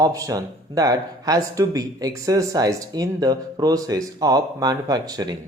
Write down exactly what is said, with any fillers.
option that has to be exercised in the process of manufacturing.